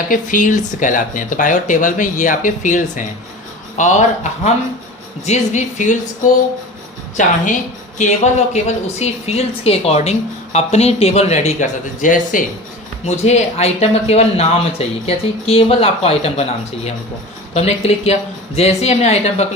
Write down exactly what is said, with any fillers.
आपके फील्ड्स कहलाते हैं। तो पाइवट टेबल में ये आपके फील्ड्स हैं और हम जिस भी फील्ड्स को चाहें केवल और केवल उसी फील्ड्स के अकॉर्डिंग अपनी टेबल रेडी कर सकते हैं। जैसे मुझे आइटम का केवल नाम चाहिए, क्या चाहिए, केवल आपको आइटम का नाम चाहिए हमको, तो हमने क्लिक किया। जैसे ही हमने आइटम पर